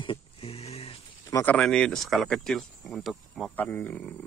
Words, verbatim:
Cuma karena ini skala kecil untuk makan